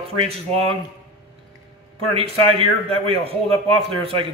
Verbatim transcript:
three inches long. Put it on each side here. That way it'll hold up off there so I can